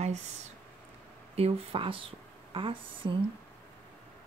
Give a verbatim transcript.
Mas eu faço assim